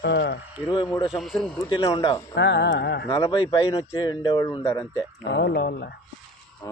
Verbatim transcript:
ఇరవై మూడో సంవత్సరం డ్యూటీలో ఉండవు, నలభై పైన వచ్చి ఉండేవాళ్ళు ఉండారు అంతే.